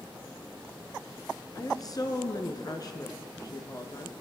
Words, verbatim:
I have so many friendships with people.